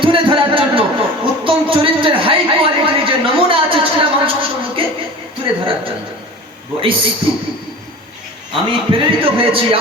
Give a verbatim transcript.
তুলে ধরার জন্য, উত্তম চরিত্রের হাই কোয়ালিটির যে নমুনা আছে সেটা মানুষের সম্মুখে তুলে ধরার জন্য। আমি প্রেরিত হয়েছি।